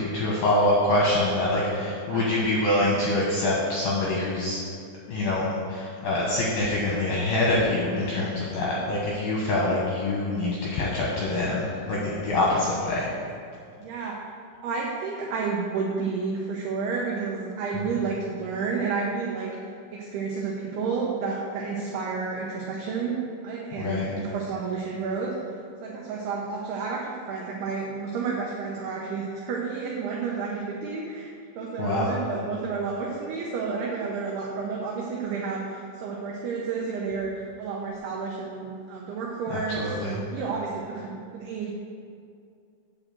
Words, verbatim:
to a follow-up question that like, would you be willing to accept somebody who's, you know, uh, significantly ahead of you in terms of that? Like if you felt like you needed to catch up to them, like the, the opposite way. Yeah. I think I would be for sure because I really like to learn and I really like experiences with people that that inspire introspection uh, and Right. personal evolution and growth. So like that's why I saw so I have actually friends like my some of my best friends are actually thirty and one is actually fifty. Most of them are Wow. women, but most of them are a lot older than me. So and I feel like I learn a lot from them, obviously, because they have so much more experiences. You know, they are a lot more established in um, the workforce, Absolutely. and you know, obviously with age